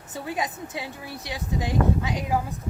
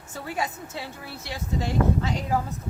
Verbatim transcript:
So we got some tangerines yesterday. I ate almost